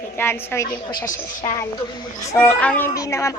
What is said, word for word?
Yan, so hindi po siya social. So, ang hindi naman